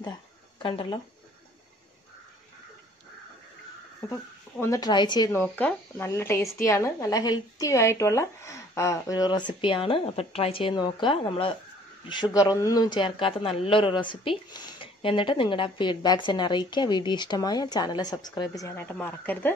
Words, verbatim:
ഇതാ കണ്ടല്ലോ. അപ്പം ഒന്ന് ട്രൈ ചെയ്ത് നോക്കുക. നല്ല ടേസ്റ്റിയാണ്, നല്ല ഹെൽത്തി ആയിട്ടുള്ള ഒരു റെസിപ്പിയാണ്. അപ്പം ട്രൈ ചെയ്ത് നോക്കുക. നമ്മൾ ഷുഗറൊന്നും ചേർക്കാത്ത നല്ലൊരു റെസിപ്പി. എന്നിട്ട് നിങ്ങളുടെ ഫീഡ്ബാക്ക്സ് എന്നെ അറിയിക്കുക. വീഡിയോ ഇഷ്ടമായ ചാനൽ സബ്സ്ക്രൈബ് ചെയ്യാനായിട്ട് മറക്കരുത്.